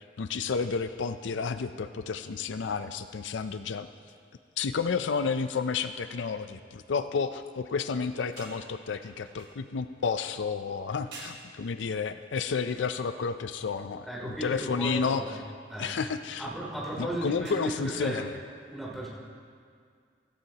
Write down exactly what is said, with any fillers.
non ci sarebbero i ponti radio per poter funzionare, sto pensando già. Siccome io sono nell'information technology, purtroppo ho questa mentalità molto tecnica, per cui non posso, eh, come dire, essere diverso da quello che sono. Ecco, Un quindi tu poi, telefonino eh, a, pro- a no, proposito di comunque non queste, queste funziona. una, per-